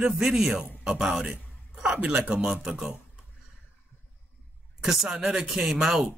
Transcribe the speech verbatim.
a video about it, probably like a month ago. Casaneta came out